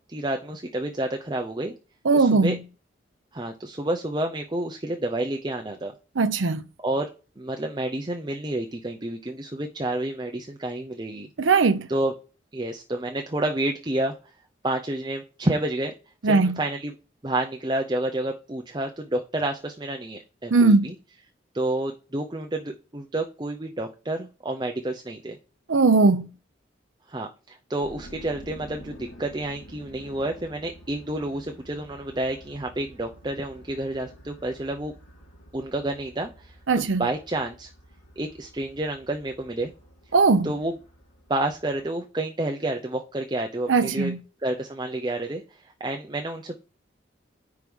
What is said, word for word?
थी रात में उसकी तबीयत ज़्यादा ख़राब हो गई, तो ओह! सुबह हाँ, तो सुबह-सुबह मेरे को उसके लिए दवाई लेके आना था अच्छा। और मतलब मेडिसिन मिल नहीं रही थी कहीं पे भी क्योंकि सुबह चार बजे मेडिसिन कहाँ ही मिलेगी। राइट, तो यस, तो मैंने थोड़ा वेट किया, पाँच बजने छह बज गए, फिर मैं राइट। फाइनली बाहर निकला, जगह-जगह पूछा तो डॉक्टर आस-पास मेरा नहीं है अ, कोई हुँ। भी। तो दो किलोमीटर दूर तक कोई भी डॉक्टर और मेडिकल्स नहीं थे। ओहो! हाँ, तो उसके चलते मतलब जो दिक्कतें आई कि नहीं हुआ है, फिर मैंने एक दो लोगों से पूछा तो उन्होंने बताया कि यहाँ पे एक डॉक्टर है, उनके घर जा सकते हो। पता चला वो उनका घर नहीं था, तो अच्छा। बाय चांस एक स्ट्रेंजर अंकल मेरे को मिले, ओह! तो वो पास कर रहे थे, वो कहीं टहल के आ रहे थे, वॉक करके आए थे, वो अपने अच्छा, लिए घर का सामान लेके आ रहे थे एंड मैंने उनसे